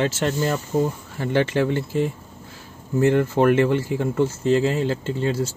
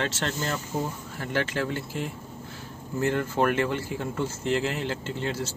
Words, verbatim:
right side में आपको headlight levelling के मिरर फोल्डेबल के कंट्रोल्स दिए गए हैं, इलेक्ट्रिकली एडजस्ट